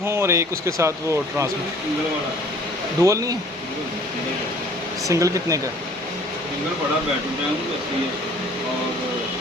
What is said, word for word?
और एक उसके साथ वो ट्रांसमिट डुअल नहीं है। सिंगल कितने का? सिंगल बड़ा बैटरी बैंक अस्सी है और